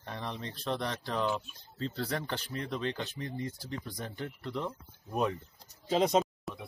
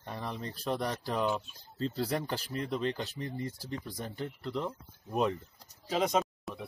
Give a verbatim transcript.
and I'll make sure that uh, we present Kashmir the way Kashmir needs to be presented to the world. Chalo sab